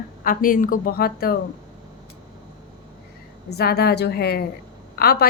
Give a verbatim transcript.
आपने इनको बहुत ज़्यादा जो है आप